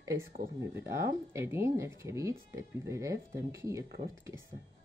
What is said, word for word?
ეს კողმი ვրա, ელი ნერქებით, დები ვერև, დემքի երկրորդ კესը.